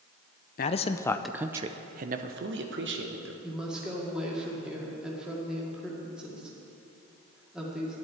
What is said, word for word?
Addison thought the country had never fully appreciated them. "You must go away from here and from the impertinences of these